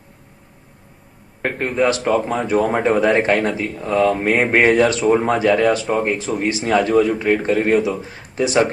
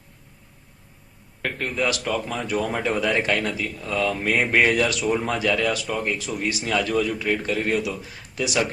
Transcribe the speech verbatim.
આ સ્ટોકમાં જોવા માટે વધારે કાંઈ નથી. મે બે હજાર સોળમાં જ્યારે આ સ્ટોક એકસો વીસની આજુબાજુ ટ્રેડ કરી રહ્યો હતો તે